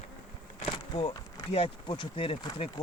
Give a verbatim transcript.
по п'ять, по чотири, по три